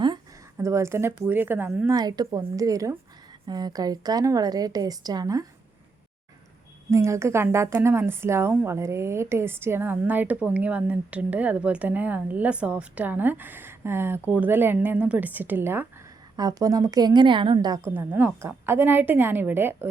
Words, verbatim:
അതുപോലെ തന്നെ പൂരിയൊക്കെ നന്നായിട്ട് പൊന്തി വരും. കഴിക്കാനും വളരെ ടേസ്റ്റാണ്. നിങ്ങൾക്ക് കണ്ടാൽ തന്നെ മനസ്സിലാവും, വളരെ ടേസ്റ്റിയാണ്. നന്നായിട്ട് പൊങ്ങി വന്നിട്ടുണ്ട്. അതുപോലെ തന്നെ നല്ല സോഫ്റ്റാണ്. കൂടുതൽ എണ്ണയൊന്നും പിടിച്ചിട്ടില്ല. അപ്പോൾ നമുക്ക് എങ്ങനെയാണ് ഉണ്ടാക്കുന്നതെന്ന് നോക്കാം. അതിനായിട്ട് ഞാനിവിടെ